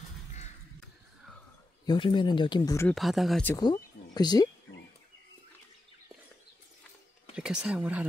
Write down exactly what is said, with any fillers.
여름에는 여기 물을 받아가지고, 그지? 이렇게 사용을 하는